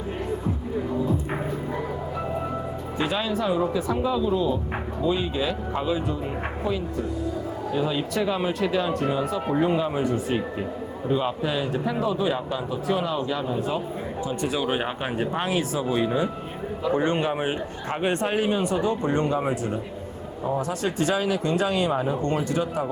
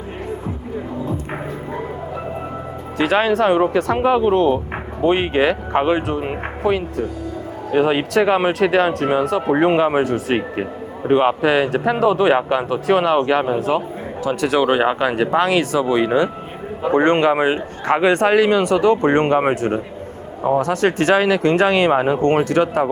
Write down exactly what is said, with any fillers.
디자인상 이렇게 삼각으로 모이게 각을 준 포인트. 그래서 입체감을 최대한 주면서 볼륨감을 줄 수 있게. 그리고 앞에 이제 팬더도 약간 더 튀어나오게 하면서 전체적으로 약간 이제 빵이 있어 보이는 볼륨감을, 각을 살리면서도 볼륨감을 주는. 어, 사실 디자인에 굉장히 많은 공을 들였다고